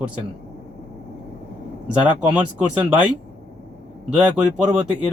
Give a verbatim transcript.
করছেন। যারা কমেন্টস করছেন ভাই, দয়া করে পরবর্তী